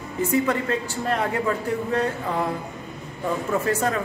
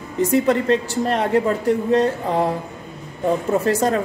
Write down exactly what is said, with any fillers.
इसी परिप्रेक्ष्य में आगे बढ़ते हुए प्रोफेसर